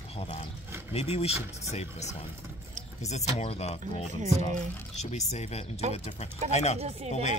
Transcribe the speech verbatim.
Hold on. Maybe we should save this one. Because it's more the golden okay. stuff. Should we save it and do oh, it different? I know. But wait,